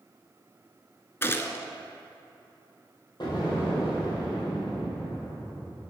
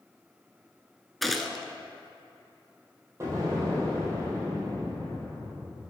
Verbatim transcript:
(no speech)